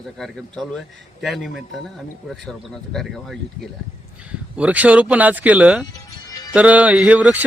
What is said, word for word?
कार्यक्रम चालू आहे, त्या निमित्तानं आम्ही वृक्षारोपणाचा कार्यक्रम आयोजित केला आहे. वृक्षारोपण आज केलं तर हे वृक्ष